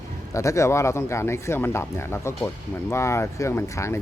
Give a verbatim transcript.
แต่ถ้าเกิดว่าเราต้องการให้เครื่องมันดับเนี่ยเราก็กดเหมือนว่าเครื่องมันค้างใน